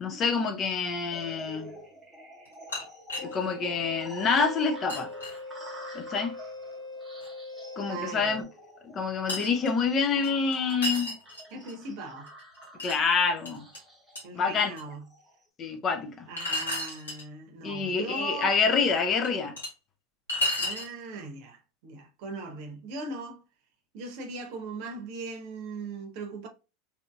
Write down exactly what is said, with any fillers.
No sé, como que... Como que nada se le escapa. ¿Cachai? Como que sabe... Como que me dirige muy bien el... El principado. Claro. El bacán. Reinado. Sí, cuática. Ah, no, y, no. y aguerrida, aguerrida. Ah, ya, ya, con orden. Yo no. Yo sería como más bien preocupada